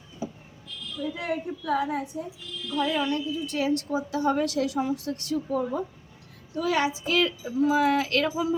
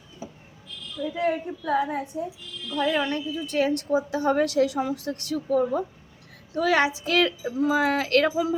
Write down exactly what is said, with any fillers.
এটাই আর কি প্ল্যান আছে। ঘরে অনেক কিছু চেঞ্জ করতে হবে, সেই সমস্ত কিছু করব। তো আজকের এরকম